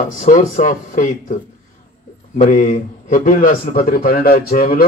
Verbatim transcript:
Source of faith. మరి హెబ్రీయులకు రాసిన పత్రిక పన్నెండవ అధ్యాయంలో